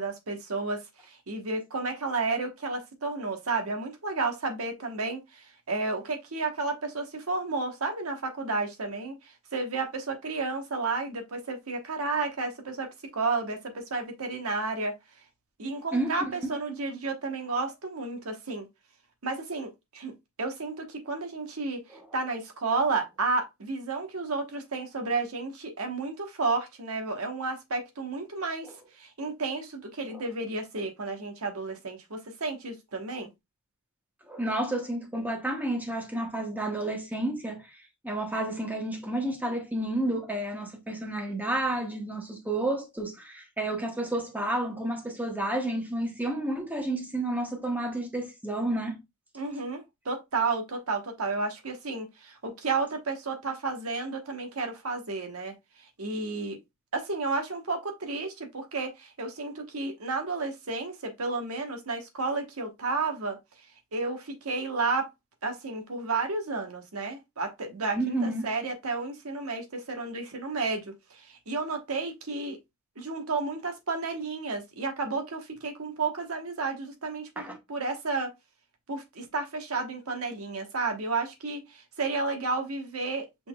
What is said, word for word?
das pessoas e ver como é que ela era e o que ela se tornou, sabe? É muito legal saber também é, o que que aquela pessoa se formou, sabe? Na faculdade também. Você vê a pessoa criança lá e depois você fica, caraca, essa pessoa é psicóloga, essa pessoa é veterinária. E encontrar a pessoa Uhum. no dia a dia eu também gosto muito, assim. Mas assim, eu sinto que quando a gente tá na escola, a visão que os outros têm sobre a gente é muito forte, né? É um aspecto muito mais intenso do que ele deveria ser quando a gente é adolescente. Você sente isso também? Nossa, eu sinto completamente. Eu acho que na fase da adolescência é uma fase assim que a gente, como a gente está definindo é, a nossa personalidade, nossos gostos, é, o que as pessoas falam, como as pessoas agem, influenciam muito a gente assim na nossa tomada de decisão, né? Uhum. Total, total, total. Eu acho que assim, o que a outra pessoa tá fazendo, eu também quero fazer, né? E assim, eu acho um pouco triste, porque eu sinto que na adolescência, pelo menos na escola que eu tava, eu fiquei lá assim por vários anos, né? Até, da quinta Uhum. série até o ensino médio, terceiro ano do ensino médio. E eu notei que juntou muitas panelinhas e acabou que eu fiquei com poucas amizades, justamente por, por essa por estar fechado em panelinha, sabe? Eu acho que seria legal viver